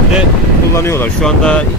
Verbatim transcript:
de kullanıyorlar. Şu anda